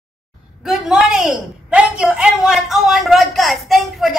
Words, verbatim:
Good morning! Thank you, M one oh one Broadcast. Thank you for the